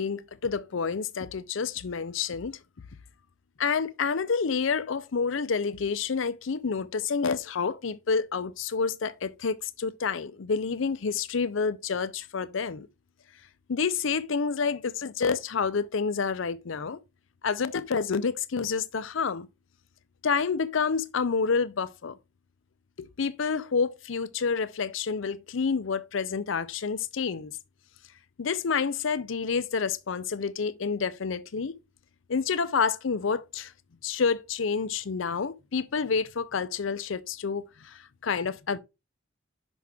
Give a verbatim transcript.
to the points that you just mentioned. And another layer of moral delegation I keep noticing is how people outsource the ethics to time, believing history will judge for them. They say things like, this is just how the things are right now, as if the present excuses the harm. Time becomes a moral buffer. People hope future reflection will clean what present action stains. This mindset delays the responsibility indefinitely. Instead of asking what should change now, people wait for cultural shifts to kind of